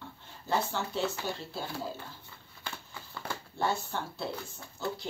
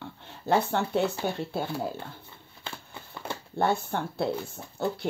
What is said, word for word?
La synthèse, Père éternel. La synthèse. Ok.